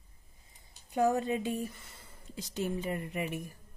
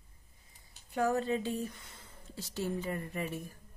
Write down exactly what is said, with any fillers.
flour ready, steam ready.